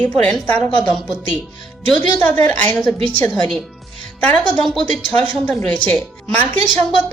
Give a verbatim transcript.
পড়েন তারকা দম্পতি। যদিও তাদের আইনত বিচ্ছেদ হয়নি, তারকা দম্পতির ছয় সন্তান রয়েছে। মার্কিন সংবাদ